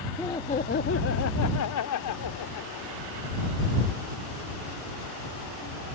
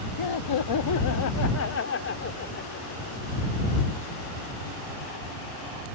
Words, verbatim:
(no speech)